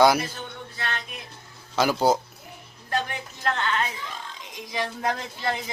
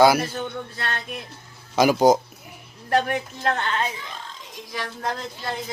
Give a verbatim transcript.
Nasunog sa akin. Ano po? Damit lang, isang damit lang, isang